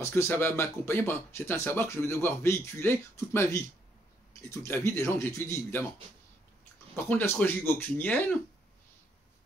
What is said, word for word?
Parce que ça va m'accompagner, c'est un savoir que je vais devoir véhiculer toute ma vie. Et toute la vie des gens que j'étudie, évidemment. Par contre, l'astrologie gokinienne,